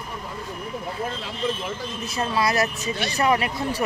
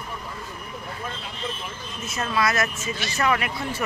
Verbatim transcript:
দিশার মা যাচ্ছে, দিশা অনেকক্ষণ